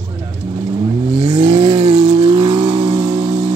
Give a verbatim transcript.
(no speech)